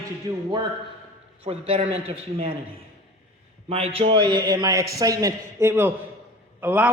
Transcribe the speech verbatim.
to do work for the betterment of humanity. My joy and my excitement, it will allow